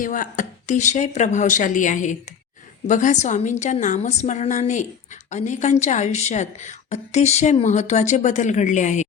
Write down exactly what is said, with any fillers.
सेवा अतिशय प्रभावशाली आहेत. बघा, स्वामींच्या नामस्मरणाने अनेकांच्या आयुष्यात अतिशय महत्त्वाचे बदल घडले आहेत.